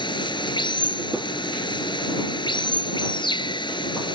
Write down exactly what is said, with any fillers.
(no speech)